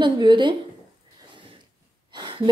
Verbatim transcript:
würde,